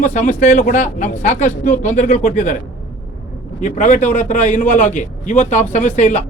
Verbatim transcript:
ಸಂಸ್ಥೆಯಲ್ಲೂ ಕೂಡ ನಮ್ಗೆ ಸಾಕಷ್ಟು ತೊಂದರೆಗಳು ಕೊಟ್ಟಿದ್ದಾರೆ. ಈ ಪ್ರೈವೇಟ್ ಅವ್ರ ಹತ್ರ ಇನ್ವಾಲ್ವ್ ಆಗಿ ಇವತ್ತು ಆ ಸಮಸ್ಯೆ ಇಲ್ಲ.